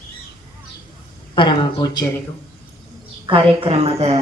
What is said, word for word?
ಪರಮ ಪೂಜ್ಯರಿಗೂ ಕಾರ್ಯಕ್ರಮದ